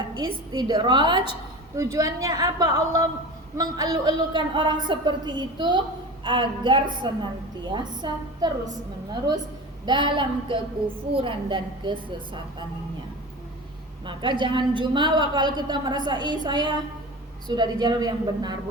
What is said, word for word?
Istidraj, tujuannya apa Allah mengeluh-elukan orang seperti itu? Agar senantiasa terus-menerus dalam kekufuran dan kesesatannya. Maka jangan jumawa kalau kita merasa ih saya sudah di jalur yang benar.